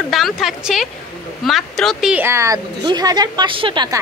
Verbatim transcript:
দাম থাকছে মাত্র দুই হাজার পাঁচশো টাকা।